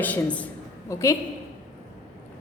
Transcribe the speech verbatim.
questions. Okay.